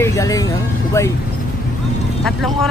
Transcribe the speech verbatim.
Galing ng Dubai. Tatlong oras.